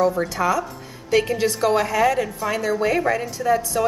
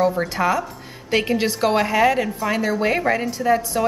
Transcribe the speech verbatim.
over top, they can just go ahead and find their way right into that soy